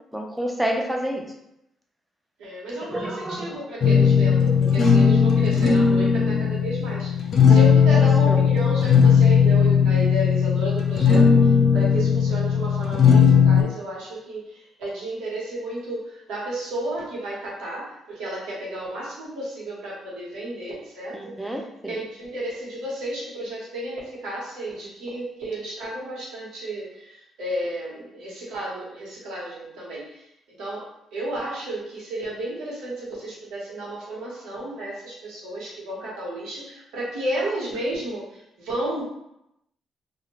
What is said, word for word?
não consegue fazer isso. É, mas é um bom incentivo para aqueles vendo, porque assim eles vão crescendo e cantar cada vez mais. Se eu puder dar uma opinião, já que você é a idealizadora do projeto, para que isso funcione de uma forma muito eficaz, eu acho que é de interesse muito da pessoa que vai catar, porque ela quer pegar o máximo possível para poder vender, certo? Uhum, e é de interesse de vocês que o projeto tenha eficácia e de que, que eles tragam bastante é, reciclado, reciclagem também. Então, eu acho que seria bem interessante se vocês pudessem dar uma formação para essas pessoas que vão catar o lixo, para que elas mesmo vão